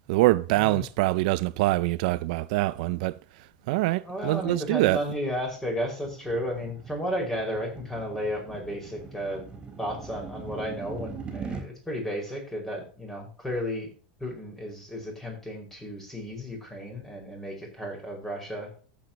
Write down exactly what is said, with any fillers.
The word balanced probably doesn't apply when you talk about that one, but all right, Oh, well, I let, mean, let's do depends that. on who you ask, I guess that's true. I mean, from what I gather, I can kind of lay out my basic uh, thoughts on, on what I know, and uh, it's pretty basic uh, that, you know, clearly Putin is is attempting to seize Ukraine and, and make it part of Russia.